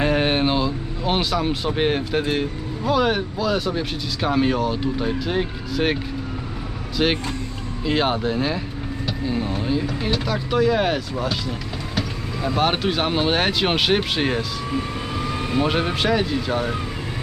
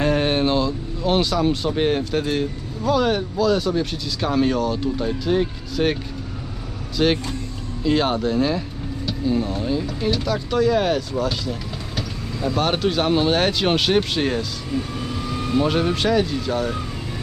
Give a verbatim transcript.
E, no, on sam sobie wtedy, wolę, wolę sobie przyciskami, o tutaj cyk, cyk, cyk i jadę, nie? No i, i tak to jest właśnie. Bartuś za mną leci, on szybszy jest. Może wyprzedzić, ale